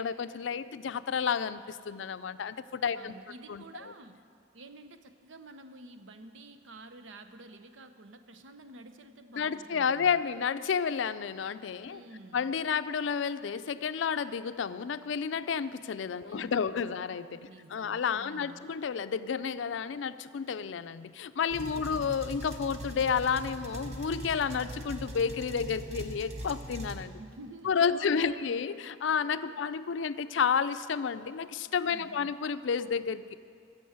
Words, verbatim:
అక్కడ కొంచెం లైట్ జాతరలాగా అనిపిస్తుందనమాట. అంటే ఫుడ్ ఐటెమ్స్ ఇది కూడా ఉంటూ. ఏంటంటే చక్కగా మనము ఈ బండి, కారు, ర్యాపిడోలు ఇవి కాకుండా ప్రశాంతంగా నడిచెళ్తే నడిచి అదే బావుంటదనమాట. అండి. నడిచే వెళ్ళాను నేను. అంటే హ్మ్. బండి ర్యాపిడోలో వెళ్తే సెకండ్‌లో ఆడ దిగుతాము. నాకు వెళ్ళినట్టే అనిపించలేదనమాట ఒకసారయితే. ఆ! అలా నిజంగా. నడుచుకుంటే వెళ్ళా. దగ్గరనే గదా అని నడుచుకుంటే వెళ్ళానండి. మళ్ళీ మూడు ఇంకా ఫోర్త్ డే అలానేమో ఊరికే అలా నడుచుకుంటూ బేకరీ దగ్గరికి వెళ్లి ఎగ్ పఫ్ తిన్నానండి. ఇంకో రోజు వెళ్ళి ఆ! నాకు పానీపూరి అంటే చాలా ఇష్టమండి. నాకిష్టమైన హ్మ్. పానీపూరి ప్లేస్ దగ్గరికి